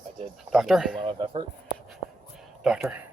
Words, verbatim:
I did. Doctor? A lot of effort. Doctor?